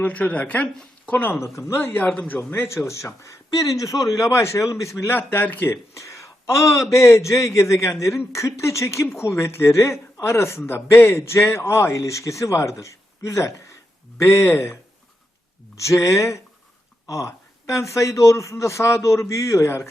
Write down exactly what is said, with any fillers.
çözerken konu anlatımına yardımcı olmaya çalışacağım. Birinci soruyla başlayalım. Bismillah. Der ki A, B, C gezegenlerin kütle çekim kuvvetleri arasında B C A ilişkisi vardır. Güzel. B C A. Ben sayı doğrusunda sağa doğru büyüyor ya arkadaşlar.